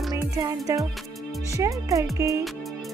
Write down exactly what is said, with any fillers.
comment and share करके